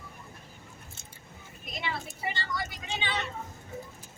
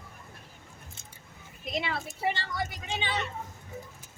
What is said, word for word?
Sige na, mag-picture na ako. Picture na.